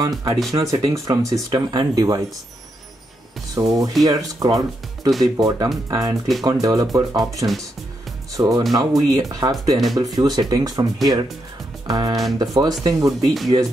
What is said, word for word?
on additional settings from system and device. So here scroll to the bottom and click on developer options. So now we have to enable few settings from here, and the first thing would be U S B